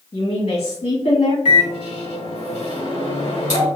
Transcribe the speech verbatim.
You mean they sleep in there?